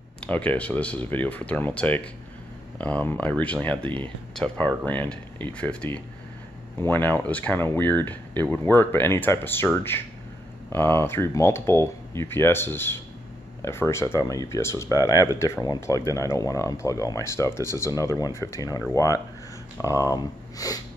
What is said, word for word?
Okay, so this is a video for Thermaltake. Um, I originally had the Tough Power Grand eight fifty. Went out, it was kind of weird. It would work, but any type of surge uh, through multiple U P Ss. At first I thought my U P S was bad. I have a different one plugged in. I don't want to unplug all my stuff. This is another one, fifteen hundred watt. Um,